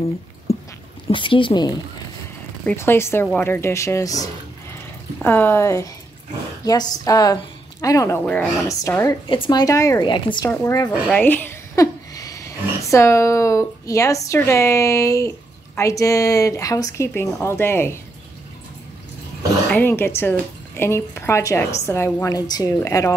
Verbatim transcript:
excuse me, replace their water dishes. Uh, yes, uh, I don't know where I want to start. It's my diary. I can start wherever, right? So yesterday I did housekeeping all day. I didn't get to any projects that I wanted to at all.